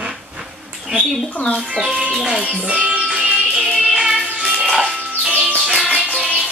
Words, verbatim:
Nanti ibu kenal copyright bro.